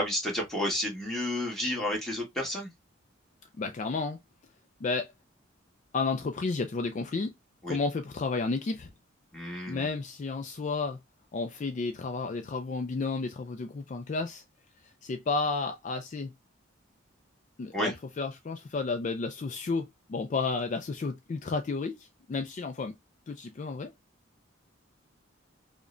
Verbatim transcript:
Ah oui, c'est-à-dire pour essayer de mieux vivre avec les autres personnes? Bah clairement, hein. Bah, en entreprise, il y a toujours des conflits. Oui. Comment on fait pour travailler en équipe? Mmh. Même si en soi, on fait des, trava des travaux en binôme, des travaux de groupe en classe, c'est pas assez. Oui. Il faut faire, je pense qu'il faut faire de la, bah, de la socio, bon pas de la socio ultra théorique, même s'il en faut un petit peu en vrai.